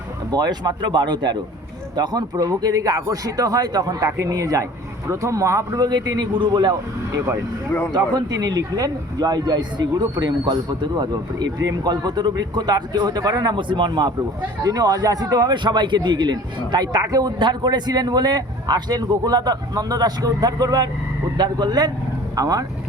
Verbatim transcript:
বয়স মাত্র বারো তেরো। তখন প্রভুকে দিকে আকর্ষিত হয়, তখন তাকে নিয়ে যায়। প্রথম মহাপ্রভুকে তিনি গুরু বলে এ করেন। তখন তিনি লিখলেন জয় জয় শ্রী গুরু প্রেম কল্পতরু অধব। এই প্রেম কল্পতরু বৃক্ষ তার কেউ হতে পারে না, শ্রীমন মহাপ্রভু, যিনি অযাচিতভাবে সবাইকে দিয়ে গেলেন। তাই তাকে উদ্ধার করেছিলেন বলে আসলেন গোকুলানন্দ দাসকে উদ্ধার করবার, উদ্ধার করলেন আমার